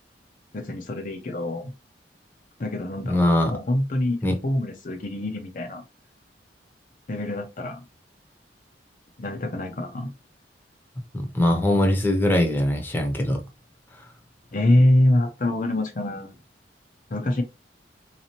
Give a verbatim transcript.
別にそれでいいけど、だけどなんだろう、まあ、もう本当にね、ホームレスギリギリみたいなレベルだったら、なりたくないからな。まあ、ホームレスぐらいじゃない知らんけど。ええー、まあ、だったらお金持ちかな。難しい。